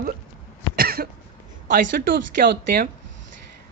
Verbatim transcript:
Isotopes क्या होते हैं?